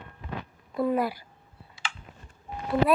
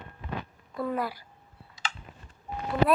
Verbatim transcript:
Bunlar. Bunlar